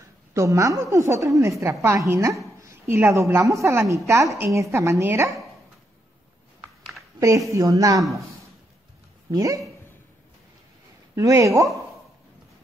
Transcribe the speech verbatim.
Tomamos nosotros nuestra página y la doblamos a la mitad en esta manera. Presionamos. Miren. Luego